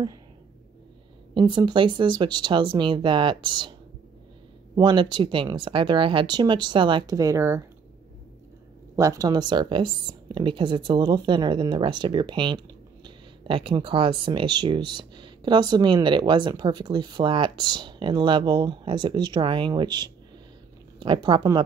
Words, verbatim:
in some places, which tells me that one of two things. Either I had too much cell activator left on the surface, and because it's a little thinner than the rest of your paint, that can cause some issues. It could also mean that it wasn't perfectly flat and level as it was drying, which I prop them up